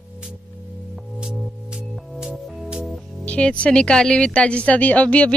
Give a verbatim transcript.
खेत से निकाली हुई ताजी ताजी अभी अभी